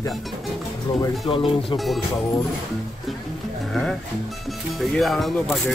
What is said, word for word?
Ya. Roberto Alonso, por favor. Ajá. Seguir hablando para que